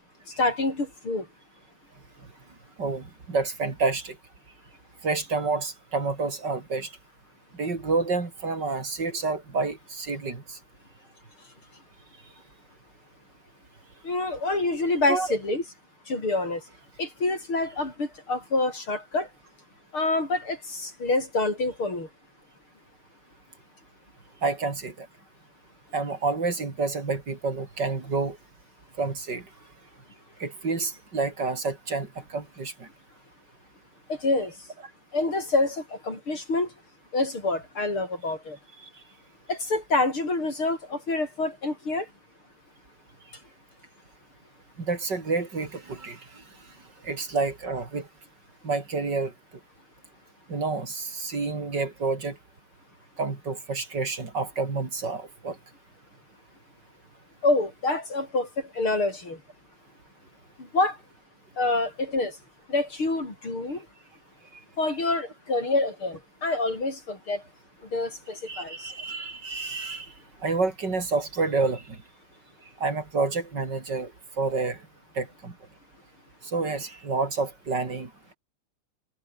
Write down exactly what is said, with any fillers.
starting to fruit. Oh, that's fantastic. Fresh tomatoes, tomatoes are best. Do you grow them from uh, seeds or buy seedlings? Mm, I usually buy seedlings, to be honest. It feels like a bit of a shortcut, uh, but it's less daunting for me. I can see that. I'm always impressed by people who can grow from seed. It feels like uh, such an accomplishment. It is. And the sense of accomplishment is what I love about it. It's a tangible result of your effort and care. That's a great way to put it. It's like uh, with my career, too. You know, seeing a project come to frustration after months of work. Oh, that's a perfect analogy. What uh, it is that you do for your career again. I always forget the specifies. I work in a software development. I'm a project manager for a tech company. So yes, lots of planning